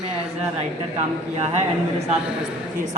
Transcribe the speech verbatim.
मैं as a writer काम किया है एंड मेरे साथ उपस्थित थी